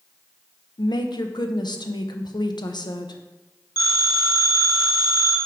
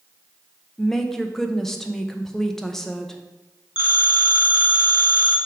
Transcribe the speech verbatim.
Make your goodness to me complete, I said.